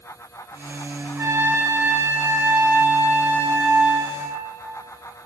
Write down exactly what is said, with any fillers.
(no speech)